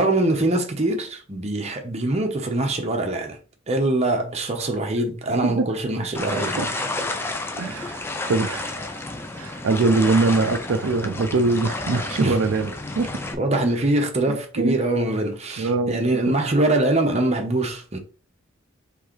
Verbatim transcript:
رغم ان في ناس كتير بيح... بيموتوا في المحشي الورق العنب، الا الشخص الوحيد انا ما باكلش المحشي الورق العنب. طيب أجل إن أنا أكتر باكل محشي ورق العنب. واضح ان في اختلاف كبير قوي ما بيننا. آه. يعني المحشي الورق العنب انا ما بحبوش